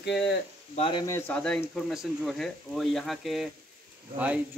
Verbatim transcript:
के बारे में ज़्यादा इन्फॉर्मेशन जो है वो यहाँ के भाई